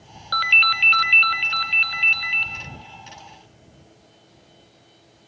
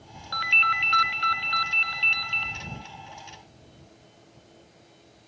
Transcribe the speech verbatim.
(no speech)